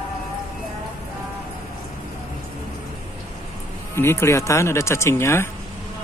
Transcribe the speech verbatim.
Ini kelihatan ada cacingnya.